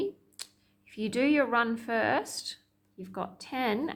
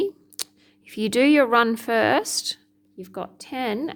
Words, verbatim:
If you do your run first, you've got ten